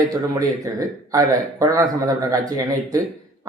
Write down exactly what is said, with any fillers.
தொடுமுடி இருக்கிறது. அதில் கொரோனா சம்மந்தப்பட்ட காட்சியை இணைத்து